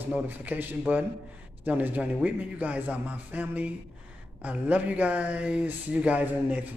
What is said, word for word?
notification button. Stay on this journey with me. You guys are my family. I love you guys. See you guys in the next one.